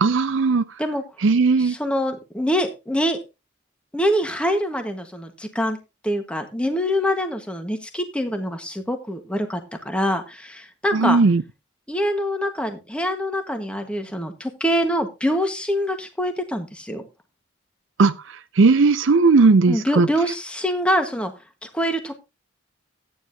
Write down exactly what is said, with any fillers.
ああ、でも、へえ。その、ねね寝に入るまでのその時間っていうか、眠るまでのその寝つきっていうのがすごく悪かったから、なんか、はい。家の中部屋の中にあるその時計の秒針が聞こえてたんですよ。あ、へえ、そうなんでうん、びょすか。秒針がその聞こえると